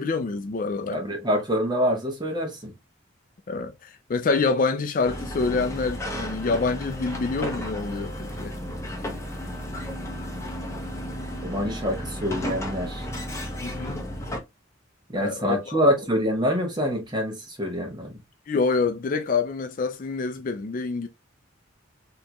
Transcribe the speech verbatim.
Biliyor muyuz bu arada? Ya, repertuarında varsa söylersin. Evet. Mesela yabancı şarkı söyleyenler yani yabancı dil biliyor mu oluyor peki? Yabancı şarkı söyleyenler. Yani sanatçı olarak söyleyenler mi yoksa hani kendisi söyleyenler mi? Yo yo direkt abi mesela senin ezberinde İngiliz